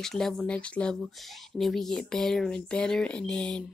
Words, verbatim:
next level, next level, and then we get better and better, and then